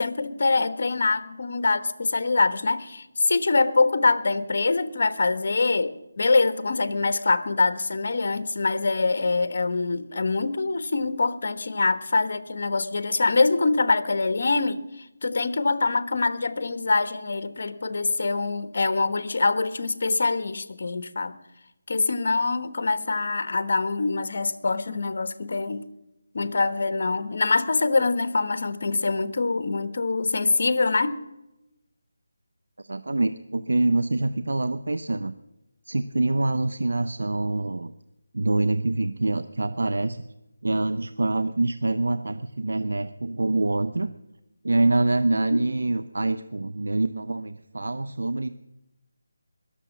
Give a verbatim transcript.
sempre treinar com dados especializados, né? Se tiver pouco dado da empresa que tu vai fazer, beleza, tu consegue mesclar com dados semelhantes, mas é, é, é, um, é muito assim, importante em ato fazer aquele negócio direcionar. Mesmo quando trabalha com L L M, tu tem que botar uma camada de aprendizagem nele para ele poder ser um, é, um algoritmo, algoritmo especialista, que a gente fala. Porque senão começa a, a dar um, umas respostas no negócio que não tem muito a ver, não. Ainda mais para a segurança da informação, que tem que ser muito, muito sensível, né? Exatamente, porque você já fica logo pensando, se cria uma alucinação doida que, vi- que, que aparece e ela descreve, descreve um ataque cibernético como outro, e aí na verdade, aí tipo, eles normalmente falam sobre